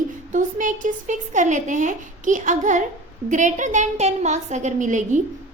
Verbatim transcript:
तो उसमें एक चीज़ फिक्स कर लेते हैं कि अगर ग्रेटर देन टेन मार्क्स अगर मिलेगी